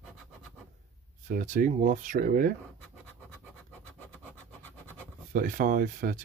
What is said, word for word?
thirteen, one off straight away. thirty-five, thirty.